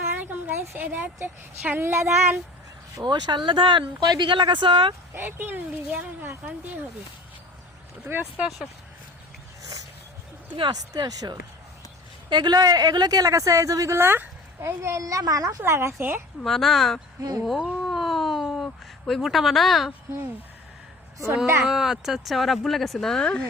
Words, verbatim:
আসসালামু আলাইকুম গাইস, এটা হচ্ছে শাল্লা ধান। ও শাল্লা ধান কয় বিঘা লাগাছো? এই তিন বিঘা লাগাতে হবে। তুমি আস্তে আসো, তুমি আস্তে আসো। এগুলো এগুলো কে লাগাছে এই জমিগুলা? এই যে এলা মানব লাগাছে। মানা? ও ওই মোটা মানা। হুম। সোডা। আচ্ছা আচ্ছা, ওর আব্বু লাগাছে না?